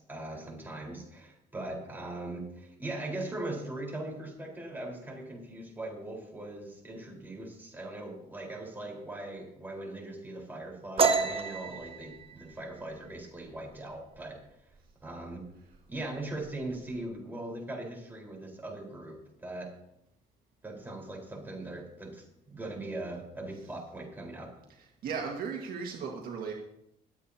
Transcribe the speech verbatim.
uh, sometimes. But um, yeah, I guess from a storytelling perspective, I was kind of confused why Wolf was introduced. I don't know, like I was like, why why wouldn't they just be the Fireflies? I mean, you know, like they, the Fireflies are basically wiped out, but um, yeah, interesting to see. Well, they've got a history with this other group that that sounds like something that that's going to be a, a big plot point coming up. Yeah, I'm very curious about what the relate